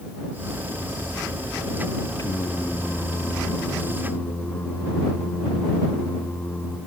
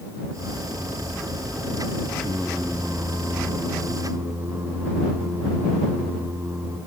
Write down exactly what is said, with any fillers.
(no speech)